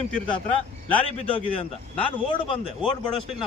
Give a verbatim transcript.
ತೀರ್ಥ ಹತ್ರ ಲಾರಿ ಬಿದ್ದೋಗಿದೆ ಅಂತ ನಾನು ಓಡ್ ಬಂದೆ. ಓಡ್ ಬಡೋಷ್ಟಿಗೆ